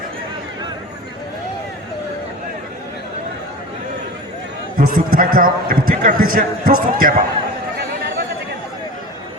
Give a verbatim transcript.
প্রস্তুত থাকতে হবে এবং ঠিক কাটতেছে প্রস্তুত ক্যাপা